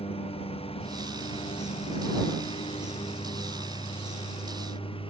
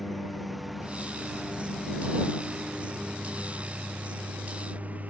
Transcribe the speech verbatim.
(no speech)